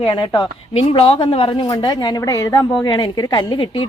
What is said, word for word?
ാണ് കേട്ടോ. മിൻ ബ്ലോഗ് എന്ന് പറഞ്ഞുകൊണ്ട് ഞാനിവിടെ എഴുതാൻ പോവുകയാണ്. എനിക്കൊരു കല്ല് കിട്ടിയിട്ടുണ്ട്.